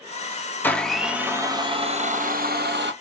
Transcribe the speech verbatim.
(no speech)